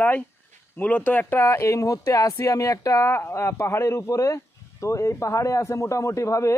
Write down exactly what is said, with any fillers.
তাই মূলত একটা এই মুহূর্তে আসি আমি একটা পাহাড়ের উপরে। তো এই পাহাড়ে আছে মোটামুটিভাবে